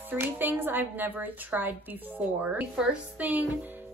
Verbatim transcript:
Three things I've never tried before. The first thing